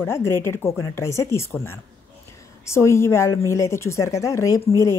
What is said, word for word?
కూడా grated coconut రైసే తీసుకున్నాను. సో ఇవాళ మీల్ అయితే చూసారు కదా. రేపు మీల్